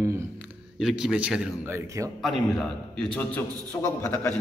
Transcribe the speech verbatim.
음, 이렇게 매치가 되는 건가요? 이렇게요? 아닙니다. 저쪽 소가구 바닥까지